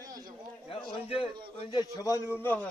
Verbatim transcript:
Ya önce önce çobanı bulmak lazım.